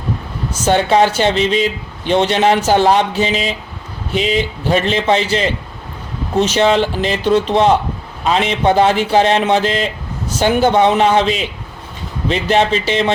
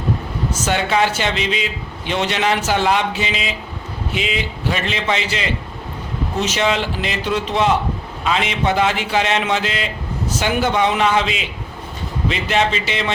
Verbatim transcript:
सरकारच्या विविध योजनांचा लाभ घेणे हे घडले पाहिजे। कुशल नेतृत्व आणि पदाधिकाऱ्यांमध्ये संघभावना हवी। विद्यापीठे